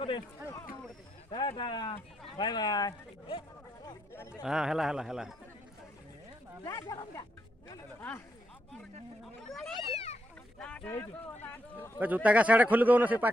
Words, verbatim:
tata bye bye হ্যাঁ হেলা হেলা হেলা জুতা का साड़े खोल दो ना से